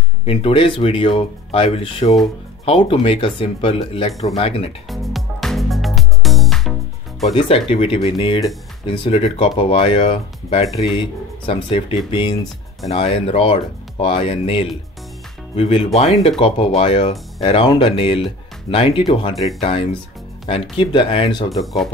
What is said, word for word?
In today's video, I will show how to make a simple electromagnet. For this activity we need insulated copper wire, battery, some safety pins, an iron rod or iron nail. We will wind the copper wire around a nail ninety to one hundred times and keep the ends of the copper